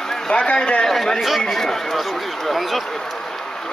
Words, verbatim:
باقاعده منظور منظور